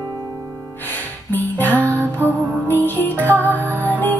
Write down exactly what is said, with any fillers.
見那部你光